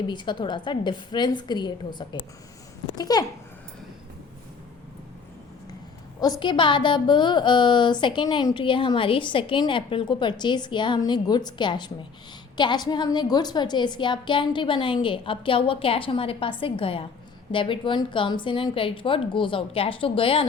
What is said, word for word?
बीच का थोड़ा सा डिफरेंस क्रिएट हो सके, ठीक है। उसके बाद अब सेकेंड एंट्री है हमारी, सेकेंड अप्रैल को परचेज़ किया हमने गुड्स कैश में, कैश में हमने गुड्स परचेज़ किया। अब क्या एंट्री बनाएंगे, अब क्या हुआ, कैश हमारे पास से गया, debit one comes in and credit what goes out, cash तो गया ना,